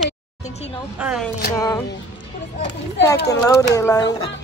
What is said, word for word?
Keynote. I ain't come. Packed and loaded, like.